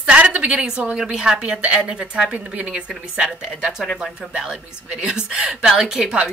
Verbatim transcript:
sad at the beginning is only going to be happy at the end. If it's happy in the beginning, it's going to be sad at the end. That's what I've learned from ballad music videos, ballad K-pop